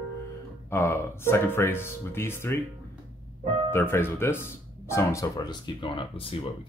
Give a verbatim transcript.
Uh, second phrase with these three, third phrase with this, so on and so forth. Just keep going up. Let's see what we